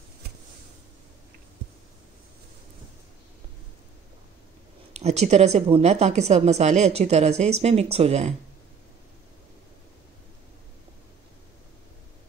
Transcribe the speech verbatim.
अच्छी तरह से भूनना है ताकि सब मसाले अच्छी तरह से इसमें मिक्स हो जाएं।